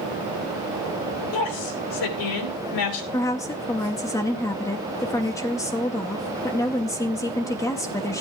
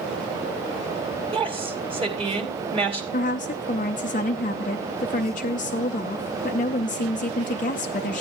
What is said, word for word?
Yes, said Ian, mashed. Perhaps if Florence is uninhabited, the furniture is sold off, but no one seems even to guess whether